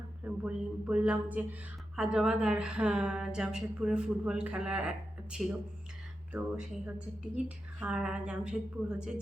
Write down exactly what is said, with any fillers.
বললাম যে হায়দ্রাবাদ আর জামশেদপুরের ফুটবল খেলা ছিল, তো সেই হচ্ছে টিকিট। আর জামশেদপুর হচ্ছে